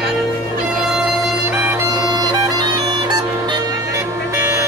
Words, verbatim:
(no speech)